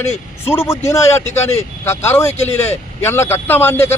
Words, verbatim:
सूडबुद्धीनं या ठिकाणी कारवाई केलेली आहे. यांना घटना मान्य